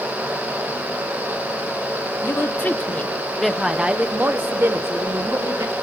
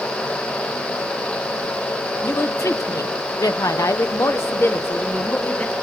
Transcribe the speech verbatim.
You will treat me, Reply I, with more civility than you would with